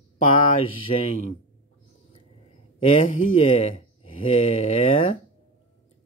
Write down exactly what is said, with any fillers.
Pagem. R E, Ré,